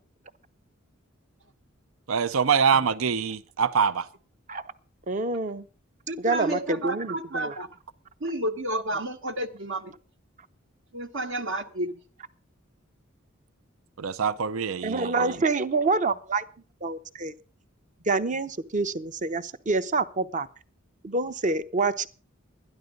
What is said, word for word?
So my am a gay apaba. Mm. Ghana market don't we will be over among other mammy. We find your market. But that's our career. And I say, well, what I'm liking about uh, Ghanaians occasion is say, yes, yes, I'll go back. Don't say, watch